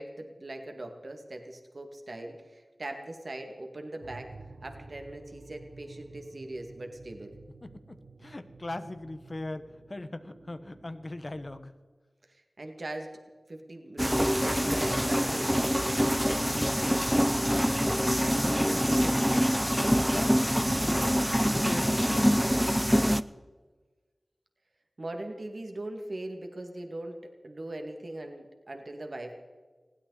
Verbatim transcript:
like, the, like a doctor, stethoscope style, tapped the side, opened the back. After ten minutes, he said, patient is serious but stable. Classic repair uncle dialogue. And charged fifty rupees Modern T Vs don't fail because they don't do anything un- until the Wi